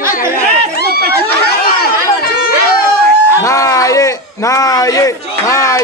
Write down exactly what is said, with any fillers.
Nah, yeah, nah, yeah, nah.